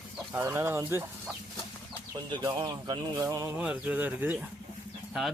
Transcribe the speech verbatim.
அதனால் வந்து கொஞ்சம் கவனம் கண்ணும் கவனமும் இருக்கிறதா இருக்குது.